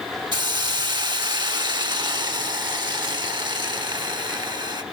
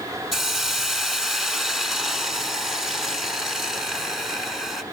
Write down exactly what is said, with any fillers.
(no speech)